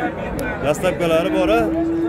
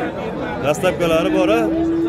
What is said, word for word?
Dastlabkilari bor-a?